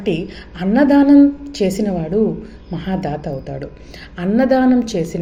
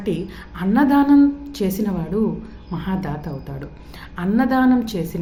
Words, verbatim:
కాబట్టి అన్నదానం చేసినవాడు మహాదాత అవుతాడు. అన్నదానం చేసిన